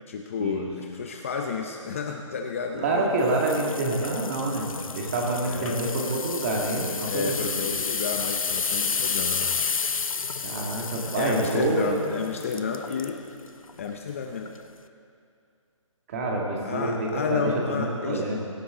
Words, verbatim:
Tipo, as pessoas fazem isso, tá ligado? Claro que lá a gente terminando não, né? Eles estavam terminando para outro lugar, né? Não é, para outro lugar, mas não tem problema, né? Caraca, pai. É Amsterdã, é Amsterdã e... É Amsterdã mesmo. Cara, você ah, tem que ah, não, não, não,